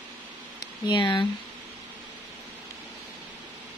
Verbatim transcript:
Yeah.